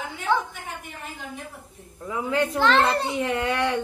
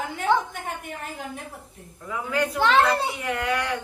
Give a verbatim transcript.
लंबे सूंघती है।